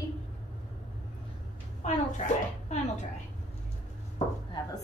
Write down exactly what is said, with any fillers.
Final try, final try. I have a